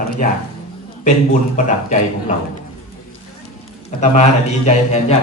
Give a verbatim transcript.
อนุญาตเป็นบุญประดับใจของเราอาตมาดีใจแทนญาติ